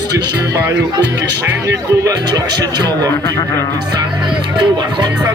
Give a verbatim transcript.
Trzymаю u kieszeni kuleczок, się czolo, piłka, pisa, tuła, chopsa.